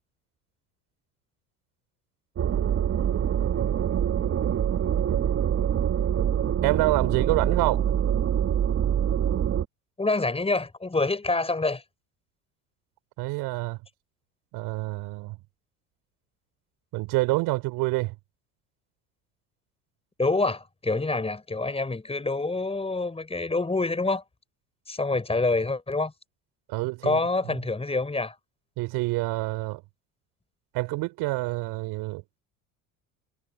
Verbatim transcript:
Em đang làm gì, có rảnh không? Cũng đang rảnh anh ơi, cũng vừa hết ca xong đây. Thấy uh, uh, mình chơi đố nhau cho vui đi. Đố à? Kiểu như nào nhỉ? Kiểu anh em mình cứ đố mấy cái đố vui thôi đúng không? Xong rồi trả lời thôi đúng không? Ừ thì Có phần thưởng gì không nhỉ? thì thì uh, em có biết uh,